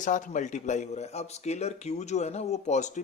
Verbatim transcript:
साथ मल्टीप्लाई हो रहा है। अब स्केलर q जो है ना वो पॉजिटिव